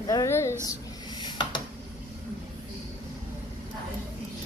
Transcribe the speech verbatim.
There it is.